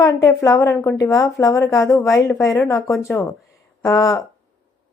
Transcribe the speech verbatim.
అంటే ఫ్లవర్ అనుకుంటివా? ఫ్లవర్ కాదు, వైల్డ్ ఫైర్. నాకు కొంచెం